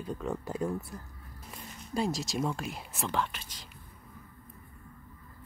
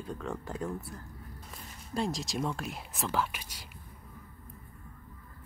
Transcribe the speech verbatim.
wyglądające. Będziecie mogli zobaczyć.